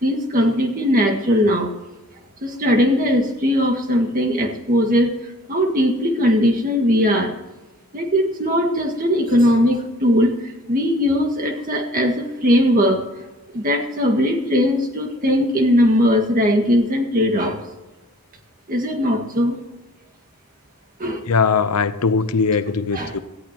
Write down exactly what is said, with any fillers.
feels completely natural now. So, studying the history of something exposes how deeply conditional we are. Like, it's not just an economic tool, we use it a- as a framework that subtly trains to think in numbers, rankings, and trade offs. Is it not so? Yeah, I totally agree with you.